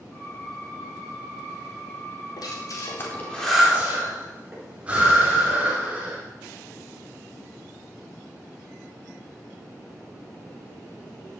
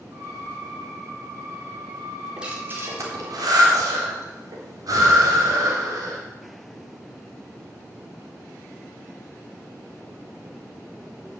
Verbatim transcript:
(no speech)